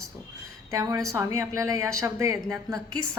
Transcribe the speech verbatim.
असतो. त्यामुळे स्वामी आपल्याला या शब्दयज्ञात नक्कीच